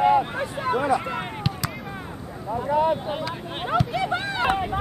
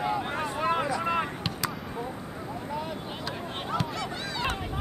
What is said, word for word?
Come on up.